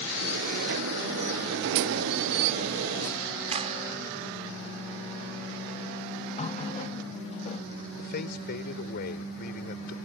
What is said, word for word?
face faded away, leaving a